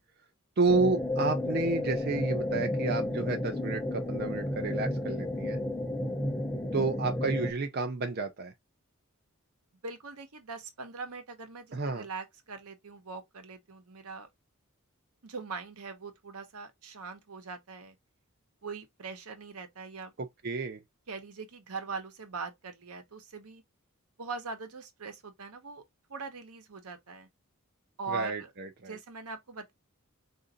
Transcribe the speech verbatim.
तो आपने जैसे ये बताया कि आप जो है दस मिनट का, पंद्रह मिनट का रिलैक्स कर लेती हैं, तो आपका यूजुअली काम बन जाता है। बिल्कुल, देखिए दस पंद्रह मिनट अगर मैं जैसे हाँ, रिलैक्स कर लेती हूँ, वॉक कर लेती हूँ, मेरा जो माइंड है वो थोड़ा-सा शांत हो जाता है, कोई प्रेशर नहीं रहता है, या ओके। कह लीजिए कि घर वालों से बात कर लिया है, तो उससे भी बहुत ज़्यादा जो स्ट्रेस होता है ना, वो थोड़ा रिलीज़ हो जाता है। राइट, और राइट, राइट। जैसे मैंने आपको बत